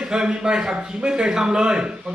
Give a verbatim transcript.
ไม่เคยมีใบขับขี่ไม่เคยทำเลย